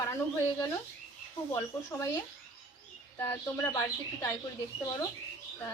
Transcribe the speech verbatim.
বানানো হয়ে গেল খুব অল্প সময়ে। তা তোমরা বাড়িতে একটু ট্রাই করে দেখতে পারো।